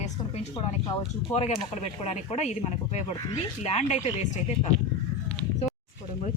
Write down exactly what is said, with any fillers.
వేసుకొని పెంచుకోవడానికి కావచ్చు, కూరగాయ మొక్కలు పెట్టుకోవడానికి కూడా ఇది మనకు ఉపయోగపడుతుంది. ల్యాండ్ అయితే వేస్ట్ అయితే కాదు. సో వేసుకోవడం కూడా